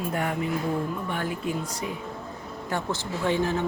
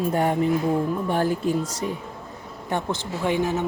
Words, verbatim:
Ang daming bunga, bali quince. Tapos buhay na naman.